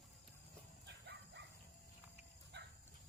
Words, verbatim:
(no speech)